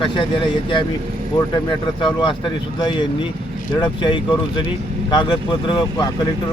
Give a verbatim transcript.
कशा दिल्या याची आम्ही कोर्ट मॅटर चालू असताना सुद्धा यांनी दडपशाही करून कागदपत्र कलेक्टर